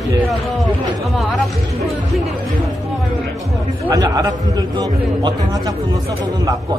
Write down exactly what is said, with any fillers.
예. 아마 아랍 분들이 엄청 좋아가지고. 아니 아랍 분들도 어떤 화장품을 써보면 맞고